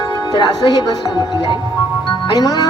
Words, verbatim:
तर असं हे बस मूर्ती आहे. आणि म्हणून